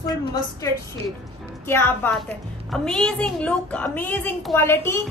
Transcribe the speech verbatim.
Beautiful mustard shade, क्या बात है, अमेजिंग लुक, अमेजिंग क्वालिटी।